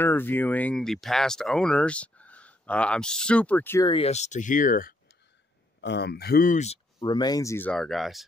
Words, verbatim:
interviewing the past owners. Uh, I'm super curious to hear um, whose remains these are, guys.